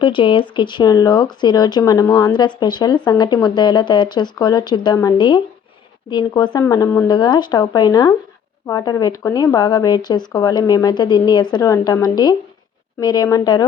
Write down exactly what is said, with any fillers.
To JS kitchen vlogs. ఈరోజు మనము Andhra special సంగటి ముద్ద ఎలా తయారు చేసుకోవాలో చూద్దామండి. దీనికోసం మనం ముందుగా స్టవ్ పైన వాటర్ పెట్టుకొని బాగా వేడి చేసుకోవాలి. మేమైతే దీన్ని ఎసరు అంటామండి, మీరేమంటారో